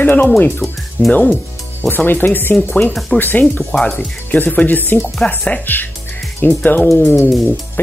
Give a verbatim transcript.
Melhorou muito. Não, você aumentou em cinquenta por cento quase, que você foi de cinco para sete. Então,